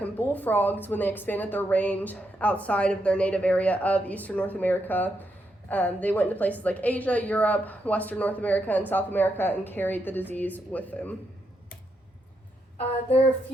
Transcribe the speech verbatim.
And bullfrogs, when they expanded their range outside of their native area of eastern North America, um, they went into places like Asia, Europe, western North America, and South America and carried the disease with them. Uh, there are a few